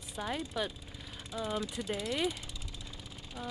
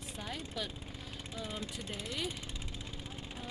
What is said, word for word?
outside, but um, today